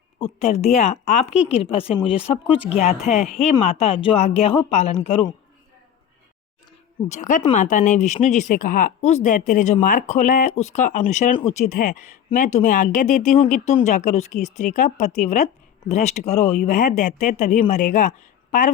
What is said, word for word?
उत्तर दिया, आपकी कृपा से मुझे सब कुछ ज्ञात है। हे माता, जो आज्ञा हो पालन करूं। जगत माता ने विष्णु जी से कहा, उस दैत्य ने जो मार्ग खोला है उसका अनुसरण उचित है। मैं तुम्हें आज्ञा देती हूँ कि तुम जाकर उसकी स्त्री का पतिव्रत भ्रष्ट करो। वह दैत्य तभी मरेगा।